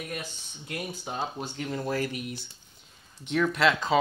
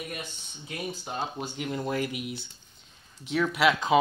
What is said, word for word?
I guess GameStop was giving away these gear pack cards.